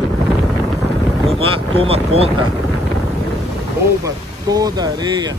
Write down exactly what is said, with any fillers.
O mar toma conta, rouba toda a areia.